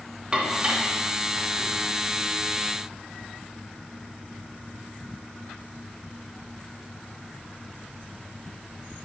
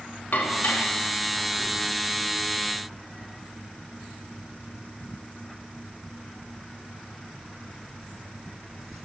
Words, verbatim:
(no speech)